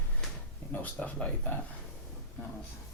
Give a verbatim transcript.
you know, stuff like that. Um,